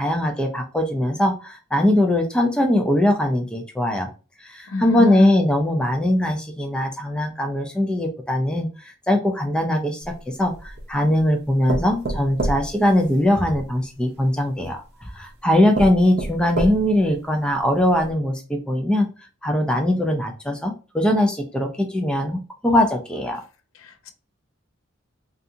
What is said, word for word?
다양하게 바꿔주면서 난이도를 천천히 올려가는 게 좋아요. 한 아하. 번에 너무 많은 간식이나 장난감을 숨기기보다는 짧고 간단하게 시작해서 반응을 보면서 점차 시간을 늘려가는 방식이 권장돼요. 반려견이 중간에 흥미를 잃거나 어려워하는 모습이 보이면 바로 난이도를 낮춰서 도전할 수 있도록 해주면 효과적이에요.